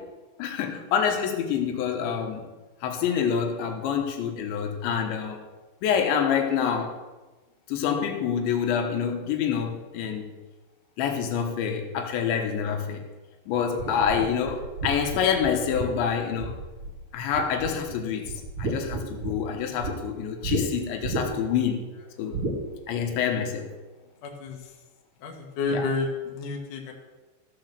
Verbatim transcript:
Honestly speaking, because um, I've seen a lot, I've gone through a lot, and uh, where I am right now, to some people, they would have, you know, given up, and life is not fair. Actually, life is never fair. But I, you know, I inspired myself by, you know, I have, I just have to do it. I just have to go. I just have to, you know, chase it. I just have to win. So I inspired myself. That is that's a very Yeah. very new take.